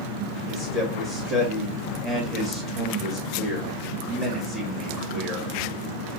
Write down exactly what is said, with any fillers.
His step was steady, and his tone was clear, menacingly clear.